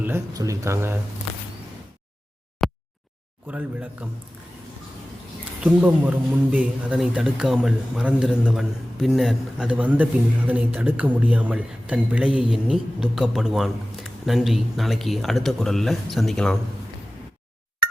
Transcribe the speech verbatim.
சொல்லியிருக்காங்க. குறள் விளக்கம். துன்பம் வரும் முன்பே அதனை தடுக்காமல் மறந்திருந்தவன் பின்னர் அது வந்த பின் அதனை தடுக்க முடியாமல் தன் பிழையை எண்ணி துக்கப்படுவான். நன்றி. நாளைக்கு அடுத்த குறளில் சந்திக்கலாம்.